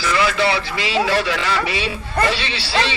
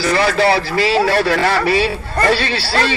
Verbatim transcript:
Slug dogs mean? No, they're not mean. As you can see,